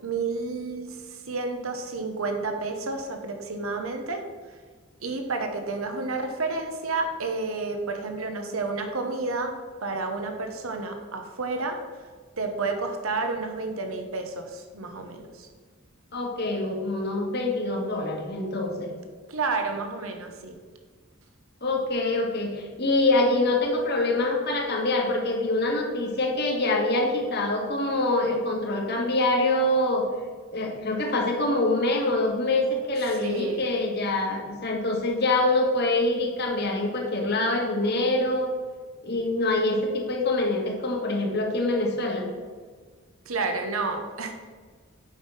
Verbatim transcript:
mil ciento cincuenta pesos aproximadamente. Y para que tengas una referencia, eh, por ejemplo, no sé, una comida para una persona afuera te puede costar unos veinte mil pesos, más o menos. Ok, unos veintidós dólares entonces. Claro, más o menos, sí. Ok, ok. Y allí no tengo problemas para cambiar, porque vi una noticia que ya habían quitado como el control cambiario, eh, creo que fue hace como un mes o dos meses que la vi y Sí. que ya, o sea, entonces ya uno puede ir y cambiar en cualquier lado el dinero y no hay ese tipo de inconvenientes como por ejemplo aquí en Venezuela. Claro, no.